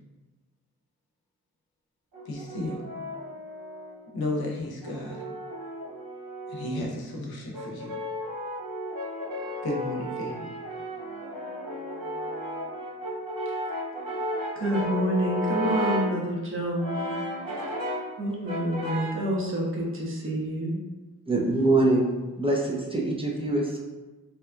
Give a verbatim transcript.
Be still. Know that he's God and he has a solution for you. Good morning, baby. Good morning. Come on, Mother Joan. Oh, so good to see you. Good morning. Blessings to each of you. It's